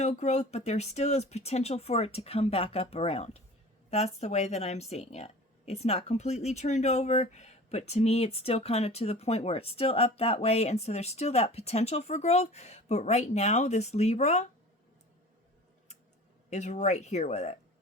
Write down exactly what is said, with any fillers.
no growth, but there still is potential for it to come back up around. That's the way that I'm seeing it. It's not completely turned over, but to me, it's still kind of to the point where it's still up that way. And so there's still that potential for growth. But right now, this Libra is right here with it.